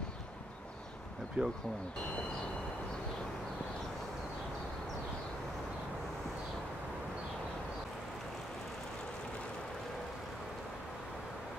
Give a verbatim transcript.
Heb je ook gelijk.